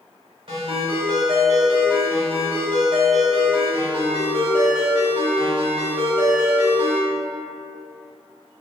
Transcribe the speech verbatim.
(no speech)